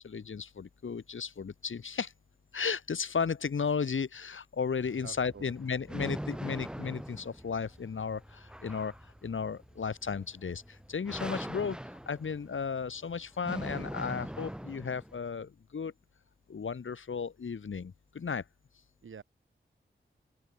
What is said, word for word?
intelligence for the coaches, for the team. That's funny technology already Of inside course. in many many thi- many many things of life in our in our in our lifetime today. Thank you so much, bro. I've been uh, so much fun, and I hope you have a good, wonderful evening. Good night. Yeah.